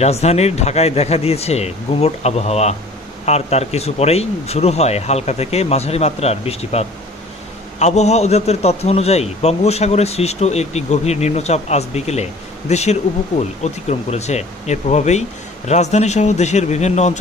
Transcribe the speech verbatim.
রাজধানীর ঢাকায় দেখা দিয়েছে গুমোট আবহাওয়া, আর তার কিছু পরেই শুরু হয় হালকা থেকে মাঝারি মাত্রার বৃষ্টিপাত। আবহাওয়া অধিদপ্তরের তথ্য অনুযায়ী বঙ্গোপসাগরে সৃষ্ট একটি গভীর নিম্নচাপ আজ বিকেলে দেশের উপকূল অতিক্রম করেছে। এর প্রভাবেই রাজধানীসহ দেশের বিভিন্ন অঞ্চল